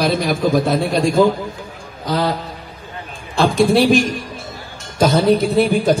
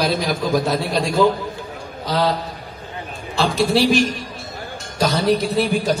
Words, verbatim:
बारे में आपको बताने का। देखो आ, आप कितनी भी कहानी, कितनी भी कथा